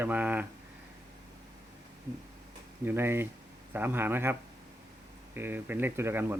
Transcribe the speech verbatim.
จะมาอยู่ในสามหางนะครับคือเป็นเลขตัวเดียวกันหมด